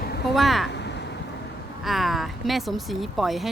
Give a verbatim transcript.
เพราะว่าอ่าแม่สมศรีปล่อยให้